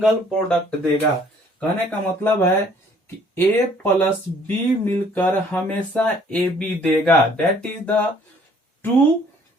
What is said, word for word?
Product देगा। कहने का मतलब है कि ए प्लस बी मिलकर हमेशा ए बी देगा। That is the two